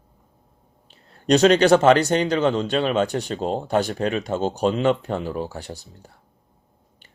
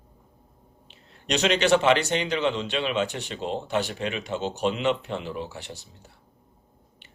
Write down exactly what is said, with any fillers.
예수님께서 바리새인들과 논쟁을 마치시고 다시 배를 타고 건너편으로 가셨습니다.